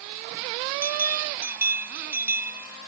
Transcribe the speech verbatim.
(no speech)